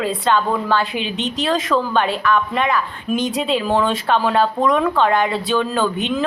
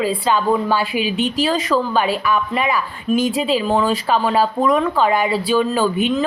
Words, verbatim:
শ্রাবণ মাসের দ্বিতীয় সোমবারে আপনারা নিজেদের মনস্কামনা পূরণ করার জন্য ভিন্ন